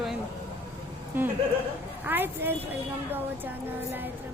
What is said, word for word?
Hi friends, welcome to our channel.